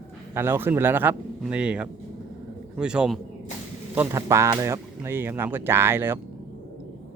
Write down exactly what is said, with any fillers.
แล้วเราขึ้นไปแล้วนะครับนี่ครับท่านผู้ชมต้นถัดปลาเลยครับนี่ครับน้ำกระจายเลยครับ